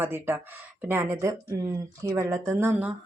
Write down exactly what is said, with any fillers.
മതി കേട്ടോ. അപ്പം ഞാനിത് ഈ വെള്ളത്തിൽ നിന്നൊന്ന്